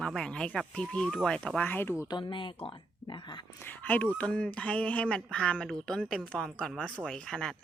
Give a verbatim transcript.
มาแบ่งให้กับพี่ๆด้วยแต่ว่าให้ดูต้นแม่ก่อนนะคะให้ดูต้นให้ให้มันพามาดูต้นเต็มฟอร์มก่อนว่าสวยขนาด